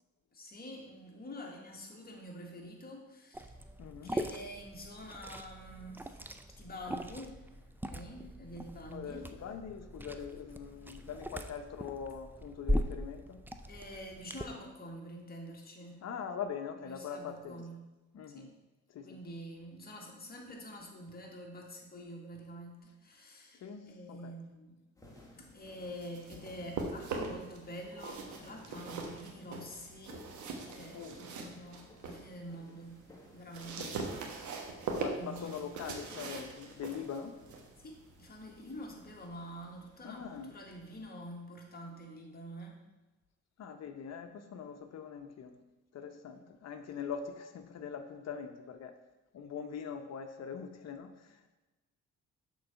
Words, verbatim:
Sì, uno in assoluto è il mio preferito, Mhm. che è in zona Tibalbo, ok? La via di Allora, Bandi. Garibaldi, scusa, mm, dammi qualche altro punto di riferimento. È vicino alla Bocconi, per intenderci, Ah, va bene, ok, da quella l'università parte lì. Bocconi. Mhm. Sì, Sì, sì. quindi zona- sempre zona sud, eh, dove bazzico io praticamente. Sì? Ok. Ehm, e- ed è anche molto bello, tra l'altro hanno dei vini rossi che sono la fine del mondo, veramente. Ma, ma sono locali, cioè del Libano? Sì, fanno il vino, non lo sapevo, ma hanno tutta una Ah, cultura del vino importante in Libano, eh. ah, vedi, eh, questo non lo sapevo neanch'io. Interessante. Anche nell'ottica sempre dell'appuntamento, perché un buon vino può essere utile, no?